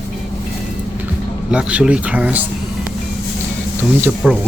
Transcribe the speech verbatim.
Luxury Class ตรงนี้จะโปร่ง